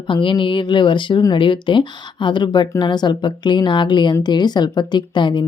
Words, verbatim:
ಹಾಗೆ ನೀರಲ್ಲಿ ವರ್ಷರು ನಡೆಯುತ್ತೆ ಆದರೂ ಬಟ್ ನಾನು ಸ್ವಲ್ಪ ಕ್ಲೀನ್ ಆಗಲಿ ಅಂತೇಳಿ ಸ್ವಲ್ಪ ತಿಕ್ತಾ ಇದ್ದೀನಿ.